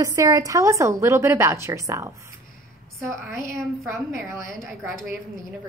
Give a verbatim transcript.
Sarah, tell us a little bit about yourself. So I am from Maryland. I graduated from the University